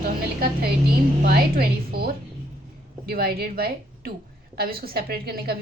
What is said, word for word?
तो हमने लिखा thirteen by twenty four divided by two. अब इसको सेपरेट करने का